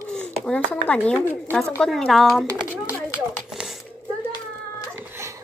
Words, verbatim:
오늘 쓰는 거 아니에요? 다 썼거든요.